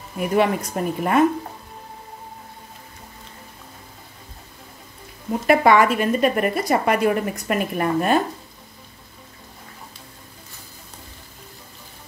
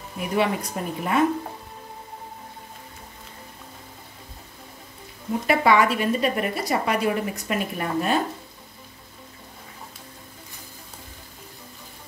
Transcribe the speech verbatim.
மெதுவாக மிக்ஸ் பண்ணிக்கலாம். முட்டை பாதி வெந்துட்ட பிறகு சப்பாத்தியோடு மிக்ஸ் பண்ணிக்கலாங்க.